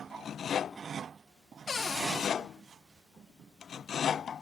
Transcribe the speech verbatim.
(no speech)